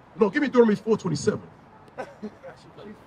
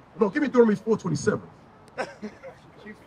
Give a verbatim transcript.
No, give me Deuteronomy four twenty-seven.